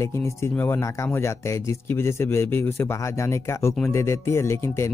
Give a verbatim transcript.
लेकिन इस चीज में वो नाकाम हो जाता है, जिसकी वजह से बेबी उसे बाहर जाने का हुक्म दे देती है। लेकिन